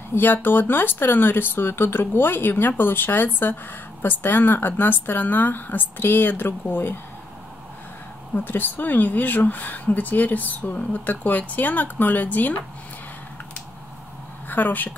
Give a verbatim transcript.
я то одной стороной рисую, то другой, и у меня получается постоянно одна сторона острее другой. Вот рисую, не вижу, где рисую. Вот такой оттенок ноль один. Хороший